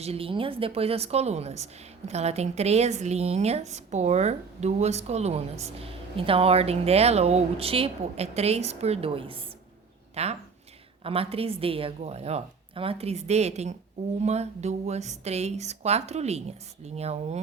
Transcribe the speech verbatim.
de linhas, depois as colunas. Então, ela tem três linhas por duas colunas. Então, a ordem dela, ou o tipo, é três por dois, tá? A matriz D agora, ó. A matriz D tem uma, duas, três, quatro linhas. Linha um,